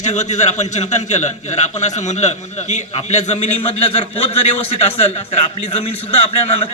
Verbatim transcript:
गोष्टीवरती जर आपण चिंतन केलं, जर आपण असं म्हणलं की आपल्या जमिनीमधलं जर पोत जर व्यवस्थित असेल तर आपली जमीन सुद्धा आपल्याला